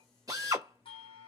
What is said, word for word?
(no speech)